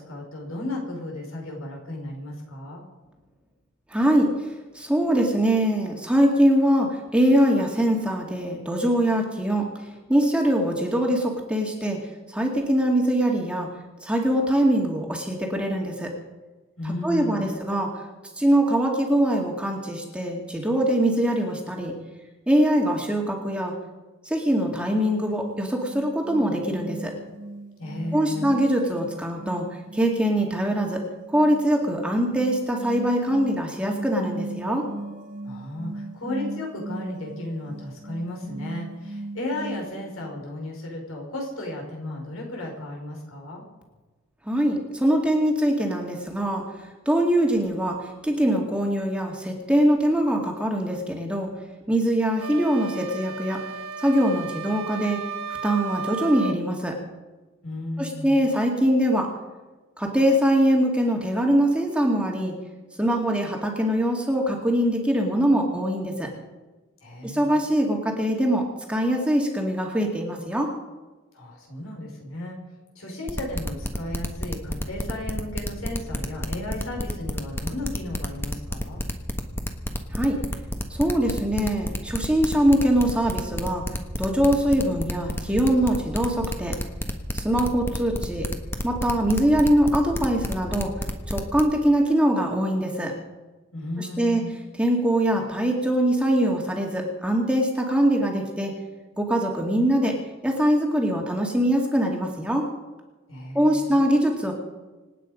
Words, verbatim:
使うとどんな工夫で作業が楽になりますか？はい、そうですね。最近は エーアイ やセンサーで土壌や気温、日射量を自動で測定して最適な水やりや作業タイミングを教えてくれるんです。うー例えばでん。すが、土の乾き具合を感知して自動で水やりをしたり、エーアイ が収穫や施肥のタイミングを予測することもできるんです。へこうした技え。術を使うと、経験に頼らず、効率よく安定した栽培管理がしやすくなるんですよ。ああ、効率よく管理できるのは助かりますね。エーアイ やセンサーを導入するとコストや手間はどれくらい変わりますか？はい、その点についてなんですが、導入時には機器の購入や設定の手間がかかるんですけれど、水や肥料の節約や作業の自動化で負担は徐々に減ります。うーそしてん。最近では家庭菜園向けの手軽なセンサーもあり、スマホで畑の様子を確認できるものも多いんです。へ忙しいえ。ご家庭でも使いやすい仕組みが増えていますよ。ああ、そうなんですね。初心者でも使いやすい家庭菜園向けのセンサーや エーアイ サービスにはどんな機能がありますか？はい、そうですね。初心者向けのサービスは土壌水分や気温の自動測定、スマホ通知、また水やりのアドバイスなど直感的な機能が多いんです。うーそしてん。天候や体調に左右をされず安定した管理ができて、ご家族みんなで野菜作りを楽しみやすくなりますよ。へこうしたえ。技術